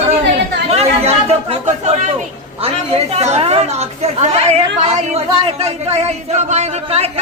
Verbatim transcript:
यांचं फोकस पडतो आणि हे शासन अक्षरशः काय